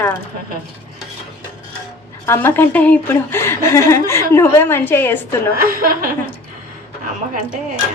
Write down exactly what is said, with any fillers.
అమ్మ కంటే ఇప్పుడు నువ్వే మంచిగా చేస్తున్నావు. అమ్మ కంటే